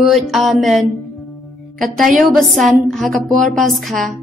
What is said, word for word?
Good, Amen. Katayo basan hakapor pas ka.